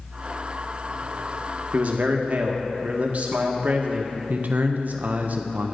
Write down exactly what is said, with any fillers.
He was very pale, but her lips smiled bravely. He turned his eyes upon